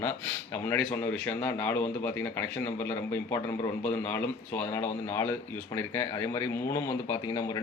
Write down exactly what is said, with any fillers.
நான் முன்னாடி சொன்ன ஒரு விஷயம் தான், நாலு வந்து பார்த்தீங்கன்னா கனெக்ஷன் நம்பரில் ரொம்ப இம்பார்ட்டன்ட் நம்பர் ஒன்பது நாலும். ஸோ அதனால் வந்து நாலு யூஸ் பண்ணியிருக்கேன். அதே மாதிரி மூணும் வந்து பார்த்தீங்கன்னா